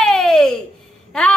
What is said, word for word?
Hey!